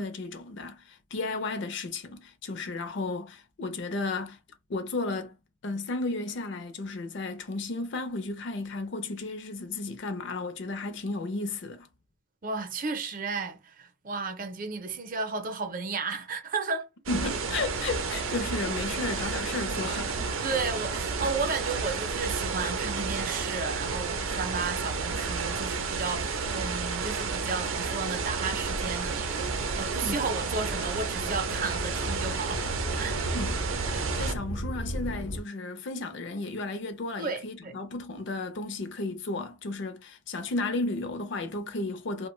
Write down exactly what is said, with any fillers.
的这种的 D I Y 的事情，就是然后我觉得我做了。嗯，三个月下来，就是再重新翻回去看一看过去这些日子自己干嘛了，我觉得还挺有意思的。哇，确实哎，哇，感觉你的兴趣爱好都好文雅。就是没事儿找点事儿做。对我，哦，我感觉我就是喜欢看看电视，然后刷刷小红书，就是比较，嗯，就是比较怎么说呢，打发时间的那种。我不需要我做什么，我只需要看和听就好了。在小红书上，现在就是分享的人也越来越多了，也可以找到对对。不同的东西可以做。就是想去哪里旅游的话，也都可以获得